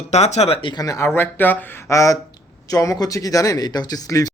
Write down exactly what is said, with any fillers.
তাছাড়া এখানে আরও একটা চমক হচ্ছে কি জানেন, এটা হচ্ছে স্লিভ